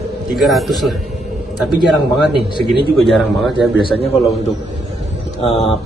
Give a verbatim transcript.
tiga ratus lah. Tapi jarang banget nih, segini juga jarang banget ya. Biasanya kalau untuk uh,